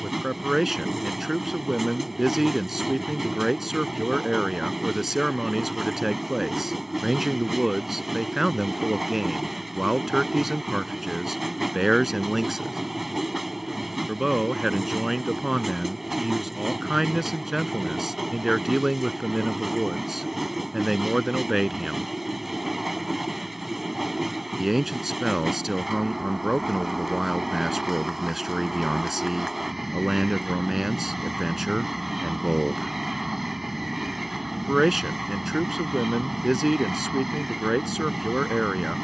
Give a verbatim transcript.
with preparation, and troops of women busied in sweeping the great circular area where the ceremonies were to take place. Ranging the woods, they found them full of game, wild turkeys and partridges, bears and lynxes. Ribault had enjoined upon them to use all kindness and gentleness in their dealing with the men of the woods, and they more than obeyed him. The ancient spell still hung unbroken over the wild, vast world of mystery beyond the sea, a land of romance, adventure, and gold. Preparation, and troops of women busied in sweeping the great circular area